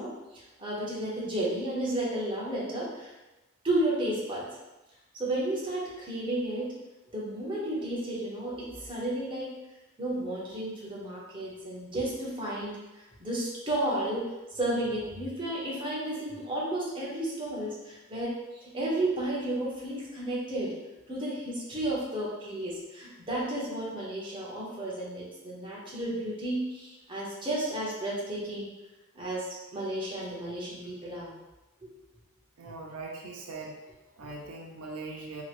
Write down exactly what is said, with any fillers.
uh, which is like a jelly and is like a love letter to your taste buds. So when you start craving it, the moment you taste it, you know, it's suddenly like you're wandering through the markets and just to find the stall serving it. You find, you find this in almost every stalls where every bite, you know, feels connected to the history of the place. That is what Malaysia offers, and it's the natural beauty as just as breathtaking as Malaysia and the Malaysian people are. You know, rightly said. I think Malaysia